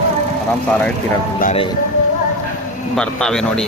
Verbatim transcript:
ಆರಾಮ್ ಸಾರಾಗಿ ತಿರುಗಿದ್ದಾರೆ ಬರ್ತಾವೆ ನೋಡಿ.